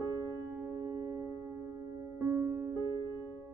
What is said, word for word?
(no speech)